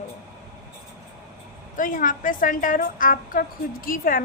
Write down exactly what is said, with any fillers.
तो यहाँ पे सन टैरो आपका खुद की फैमिली